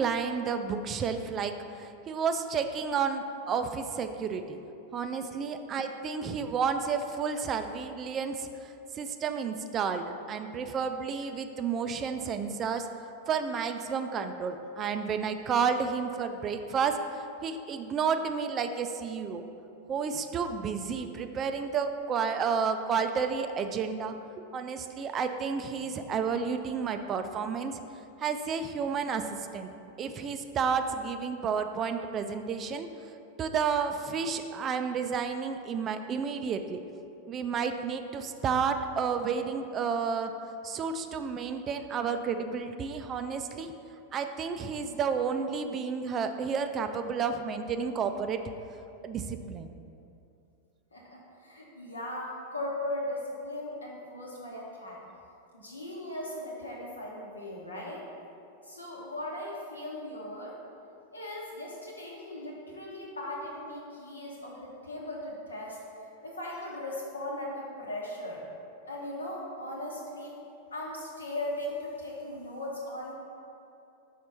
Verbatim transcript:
climbed the bookshelf like he was checking on office security. Honestly, I think he wants a full surveillance system installed and preferably with motion sensors for maximum control. And when I called him for breakfast, he ignored me like a C E O who is too busy preparing the uh, quarterly agenda. Honestly, I think he is evaluating my performance as a human assistant. If he starts giving PowerPoint presentation to the fish, I am resigning Im- immediately. We might need to start uh, wearing uh, suits to maintain our credibility. Honestly, I think he is the only being uh, here capable of maintaining corporate discipline. Yeah, corporate discipline enforced by a cat. Genius in a terrifying way, right? So, what I feel here is yesterday he literally patted me keys on the table to test if I could respond under pressure. And you know, honestly, I'm staring to take notes on